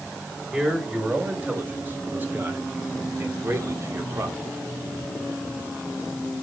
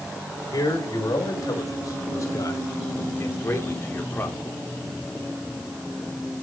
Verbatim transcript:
Here, your own intelligence must guide and greatly to your profit.